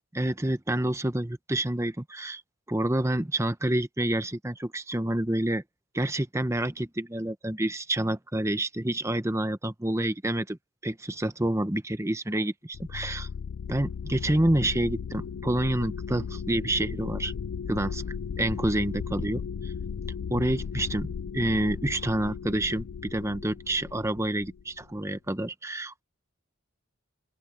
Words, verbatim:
Evet, evet, ben de o sırada yurt dışındaydım. Bu arada ben Çanakkale'ye gitmeyi gerçekten çok istiyorum. Hani böyle gerçekten merak ettiğim yerlerden birisi Çanakkale işte. Hiç Aydın'a ya da Muğla'ya gidemedim. Pek fırsatı olmadı. Bir kere İzmir'e gitmiştim. Ben geçen gün de şeye gittim. Polonya'nın Gdansk diye bir şehri var. Gdansk. En kuzeyinde kalıyor. Oraya gitmiştim. Ee, üç tane arkadaşım bir de ben dört kişi arabayla gitmiştik oraya kadar.